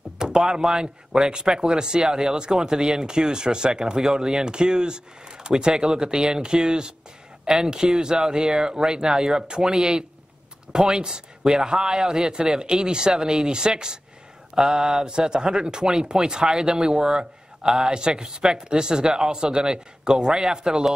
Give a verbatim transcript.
bottom line, what I expect we're going to see out here, let's go into the N Qs for a second. If we go to the N Qs, we take a look at the N Qs. N Qs out here right now, you're up twenty-eight points. We had a high out here today of eighty-seven eighty-six. Uh, so that's one hundred twenty points higher than we were. Uh, I expect this is also going to go right after the low.